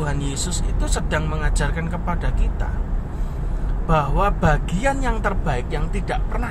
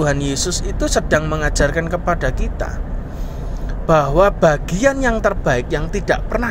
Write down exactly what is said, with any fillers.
Tuhan Yesus itu sedang mengajarkan kepada kita bahwa bagian yang terbaik yang tidak pernah